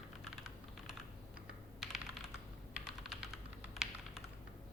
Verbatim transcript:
(no speech)